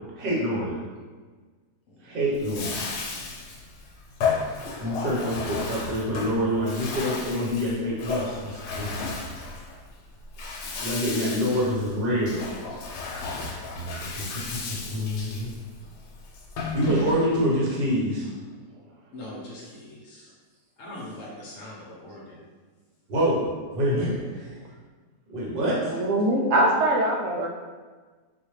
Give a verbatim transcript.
Hey Lord. Hey Lord. I'm sure some people are the Lord when we get up and we get eight customers. Let me get that Lord is real. You play organ or just keys? No, just keys. I don't like the sound of the organ. Whoa, wait a minute. Wait, what? I started off on